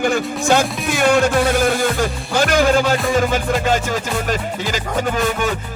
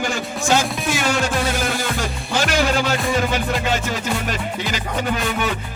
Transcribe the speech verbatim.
ശക്തിയോടെ തോണുകൾ എറിഞ്ഞുകൊണ്ട് മനോഹരമായിട്ടുള്ള ഒരു മത്സരം കാഴ്ചവെച്ചുകൊണ്ട് ഇങ്ങനെ കടന്നു പോകുമ്പോൾ